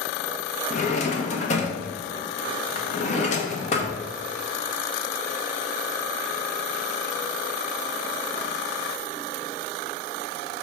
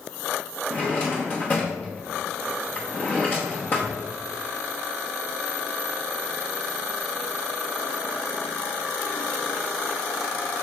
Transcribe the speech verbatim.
(no speech)